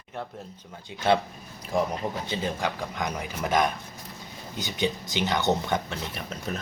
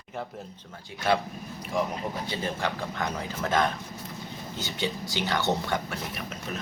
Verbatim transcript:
ครับเพื่อนสมาชิกครับก็มาพบกันเช่นเดิมครับกับฮานอยธรรมดายี่สิบเจ็ดสิงหาคมครับวันนี้ครับวันพฤ